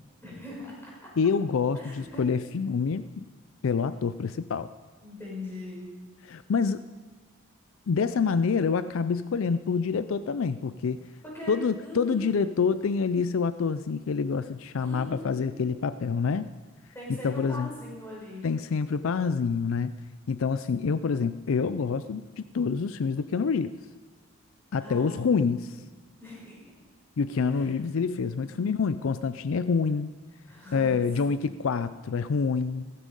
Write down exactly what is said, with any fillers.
Eu gosto de escolher filme pelo ator principal. Entendi. Mas dessa maneira eu acabo escolhendo por diretor também, porque, porque... Todo, todo diretor tem ali seu atorzinho que ele gosta de chamar para fazer aquele papel, né? Tem então, por exemplo, ali. Tem sempre o parzinho, né? Então, assim, eu, por exemplo, eu gosto de todos os filmes do Keanu Reeves, até os ruins. E o Keanu Reeves, ele fez muito filme ruim. Constantine é ruim, é, John Wick quatro é ruim.